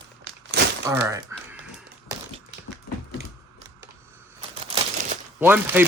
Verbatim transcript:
All right. One paper